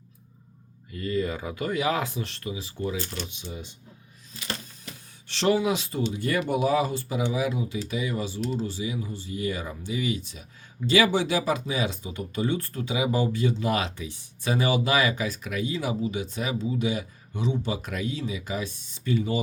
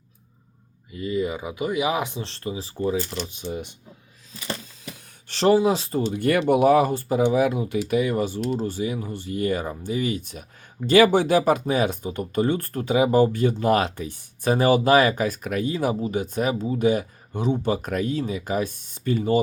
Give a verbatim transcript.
Єра, то ясно, що не скорий процес. Що в нас тут? Гебо, Лагус, перевернутий, Тейва, Зурус, Інгус, Єра. Дивіться. В Гебо йде партнерство, тобто людству треба об'єднатись. Це не одна якась країна буде, це буде група країн, якась спільнота.